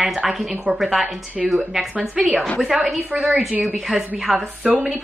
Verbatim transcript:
and I can incorporate that into next month's video. Without any further ado, because we have so many